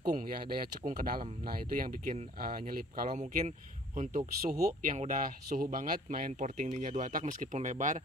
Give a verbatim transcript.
cekung ya, daya cekung ke dalam. Nah itu yang bikin uh, nyelip. Kalau mungkin untuk suhu yang udah suhu banget, main Porting Ninja dua tak meskipun lebar